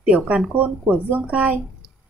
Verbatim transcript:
Tiểu Càn Khôn của Dương Khai.